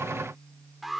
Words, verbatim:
(no speech)